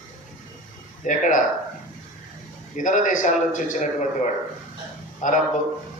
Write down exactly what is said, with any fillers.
ఎక్కడ ఇతర దేశాల నుంచి వచ్చినటువంటి వాడు, అరబ్